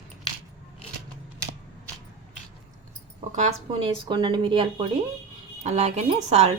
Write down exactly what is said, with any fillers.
ఒక స్పూన్ వేసుకోండి మిరియాల పొడి, అలాగనే సాల్ట్